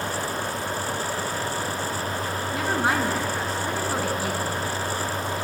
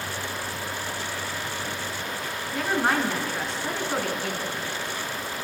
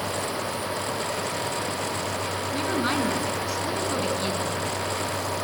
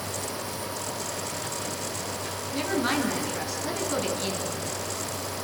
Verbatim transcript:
Never mind that dress. Let me go to Evil.